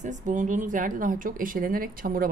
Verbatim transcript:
Siz bulunduğunuz yerde daha çok eşelenerek çamura